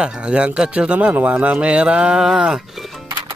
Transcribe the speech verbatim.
Yang kecil teman, warna merah.